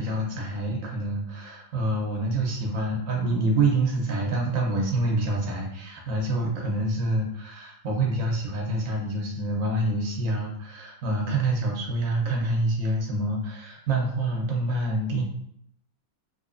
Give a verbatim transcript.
比较宅，可能，呃，我呢就喜欢，呃，你你不一定是宅，但但我是因为比较宅，呃，就可能是我会比较喜欢在家里就是玩玩游戏啊，呃，看看小说呀，看看一些什么漫画、动漫、电影。